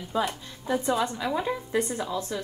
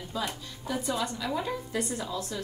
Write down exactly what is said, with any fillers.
But that's so awesome. I wonder if this is also